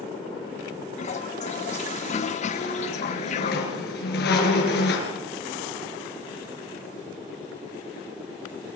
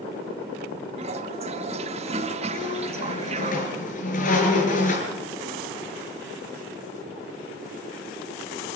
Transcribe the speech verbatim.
(no speech)